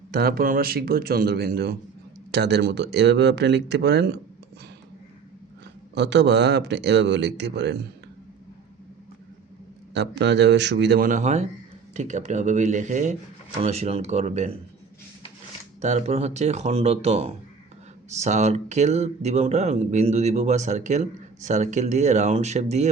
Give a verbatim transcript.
তারপর আমরা শিখব চন্দ্রবিন্দু চাঁদের মতো। এভাবে আপনি লিখতে পারেন অথবা আপনি এভাবেও লিখতে পারেন, আপনার যেভাবে সুবিধা মনে হয় ঠিক আপনি ওভাবেই লিখে অনুশীলন করবেন। তারপর হচ্ছে খণ্ডত সার্কেল দিব, আমরা বিন্দু দিব বা সার্কেল সার্কেল দিয়ে রাউন্ড শেপ দিয়ে